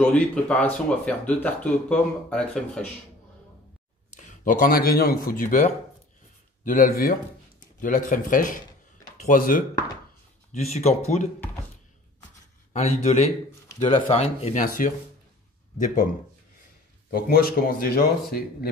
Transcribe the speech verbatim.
Aujourd'hui, préparation, on va faire deux tartes aux pommes à la crème fraîche. Donc en ingrédients, il vous faut du beurre, de la levure, de la crème fraîche, trois œufs, du sucre en poudre, un litre de lait, de la farine et bien sûr des pommes. Donc moi je commence déjà, c'est les